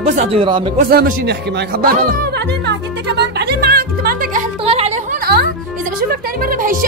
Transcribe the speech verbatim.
بس اعطيني رقمك، بس اهم شيء نحكي معك. حبيت الله. اه بعدين معك انت كمان، بعدين معك انت ما عندك اهل تغار عليه هون. اه اذا بشوفك ثاني مره بهي